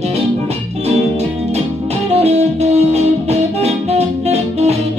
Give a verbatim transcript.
(no speech)